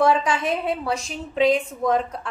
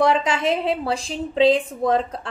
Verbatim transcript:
work आहे हे machine press work